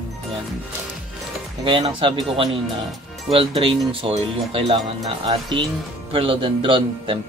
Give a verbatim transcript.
Yan. Kaya nang sabi ko kanina, well-draining soil yung kailangan na ating philodendron template.